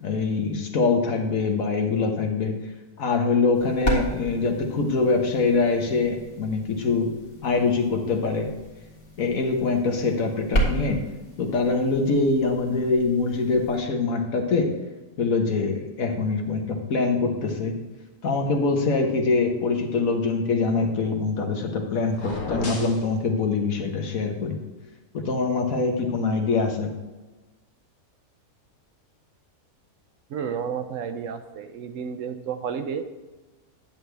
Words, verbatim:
এই স্টল থাকবে বা এগুলা থাকবে। আর হইলো ওখানে যাতে ক্ষুদ্র ব্যবসায়ীরা এসে মানে কিছু আয় রুজি করতে পারে, এরকম একটা সেট আপ এটা নিয়ে। তো তারা হলো যে এই আমাদের এই মসজিদের পাশের মাঠটাতে হলো যে এখন এরকম একটা প্ল্যান করতেছে। তো আমাকে বলছে আর কি যে পরিচিত লোকজনকে জানাইতো এরকম তাদের সাথে প্ল্যান করতে। আমি ভাবলাম তোমাকে বলি, বিষয়টা শেয়ার করি। তো তোমার মাথায় কি কোনো আইডিয়া আছে? হুম, আমার মাথায় আইডিয়া আছে। এই দিন যেহেতু হলিডে,